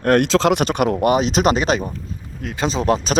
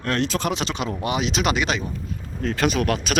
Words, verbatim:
예, 이쪽 가로 저쪽 가로. 와, 이틀도 안 되겠다 이거. 이 변수 막 젖어